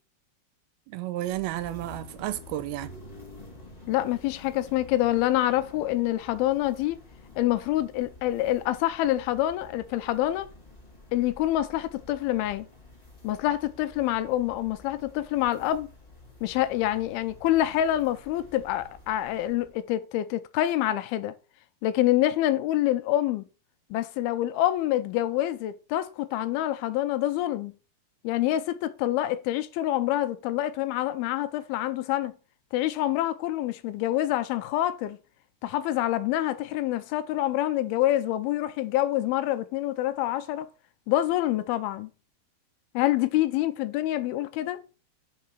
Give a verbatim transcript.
هو يعني على ما أف- اذكر يعني. لا، مفيش حاجة اسمها كده. اللي انا اعرفه ان الحضانة دي المفروض ال- ال- الاصح للحضانة في الحضانة اللي يكون مصلحة الطفل معاه، مصلحة الطفل مع الام او مصلحة الطفل مع الاب. مش ه... يعني يعني كل حالة المفروض تبقى ع- تت- تتقيم على حدة. لكن ان احنا نقول للام بس لو الام اتجوزت تسقط عنها الحضانة، ده ظلم. يعني هي ست اتطلقت تعيش طول عمرها، اتطلقت وهي معاها معاها طفل عنده سنة، تعيش عمرها كله مش متجوزة عشان خاطر تحافظ على ابنها، تحرم نفسها طول عمرها من الجواز، وابوه يروح يتجوز مرة باتنين وتلاتة وعشرة؟ ده ظلم طبعا. هل دي في دين في الدنيا بيقول كده؟